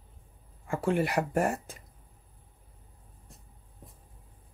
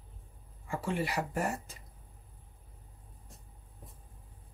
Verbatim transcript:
على كل الحبات.